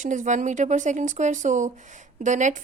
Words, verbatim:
is one meter per second square. So the net